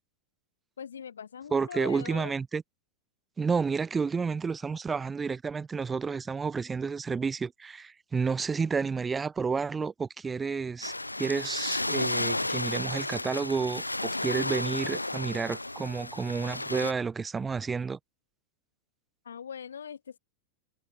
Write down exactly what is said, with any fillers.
Pues si me pasas un Porque correo, últimamente, no, mira que últimamente lo estamos trabajando directamente nosotros, estamos ofreciendo ese servicio. No sé si te animarías a probarlo o quieres, quieres eh, que miremos el catálogo o quieres venir a mirar como, como una prueba de lo que estamos haciendo. ah, bueno, este